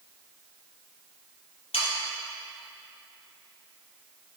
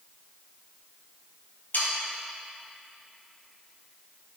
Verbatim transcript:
(no speech)